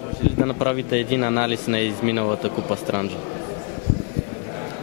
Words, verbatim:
Може ли да направите един анализ на изминалата Купа Странджа?